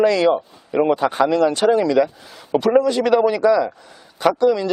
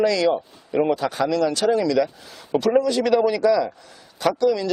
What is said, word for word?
플레이어 이런 거 다 가능한 차량입니다. 뭐 플래그십이다 보니까 가끔 이제